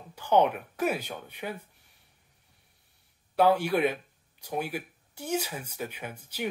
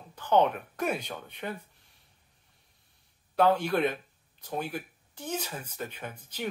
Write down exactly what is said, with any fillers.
套着更小的圈子。当一个人从一个低层次的圈子进